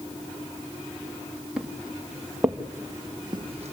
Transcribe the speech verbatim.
(no speech)